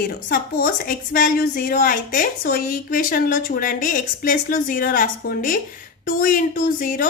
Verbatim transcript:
Zero. Suppose X value zero అయితే so ఈ ఈక్వేషన్లో చూడండి ఎక్స్ ప్లేస్లో జీరో రాసుకోండి. Two into zero